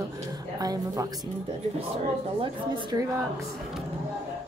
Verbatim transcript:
I am unboxing the Deluxe Mystery Box.